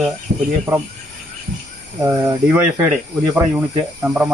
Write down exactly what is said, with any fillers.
വലിയപ്പുറം ഡിവൈഎഫ്ഐയുടെ വലിയപ്പുറം യൂണിറ്റ് മെമ്പർമാർ